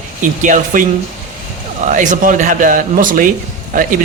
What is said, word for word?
in Gelfing, uh, it's important to have the mostly uh,